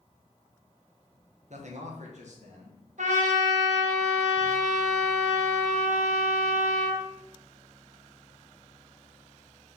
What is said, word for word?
Nothing offered just then.